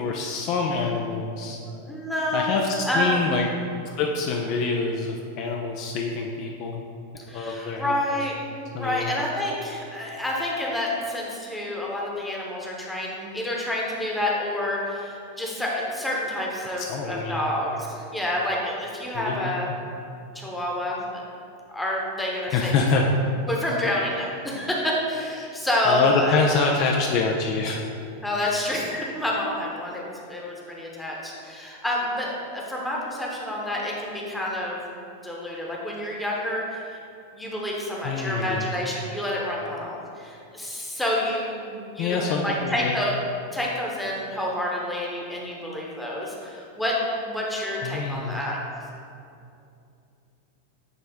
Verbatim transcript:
For some animals, I have No, seen um like clips and videos of animals saving people of their animals. Right, right, and So I think I think in that sense too, a lot of the animals are trained either trained to do that or just certain certain types of some of of them, yeah. dogs. Yeah, like, i if you have a Yeah. chihuahua, uh, are they gonna save you from but from drowning? No. Uh, So depends how attached they are to you. Oh, that's true. My mom had one, it was it was pretty attached. Um, but from my perception on that, it can be kind of diluted, like, when you're younger, you believe so much, your Mm. imagination, you let it run wild. So you Yeah, you, some like, people take do. tho take those in wholeheartedly and you and you believe those. What what's your take on that? Mm.